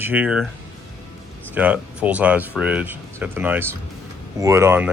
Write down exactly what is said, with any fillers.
here. It's got full-size fridge. It's got the nice wood on there.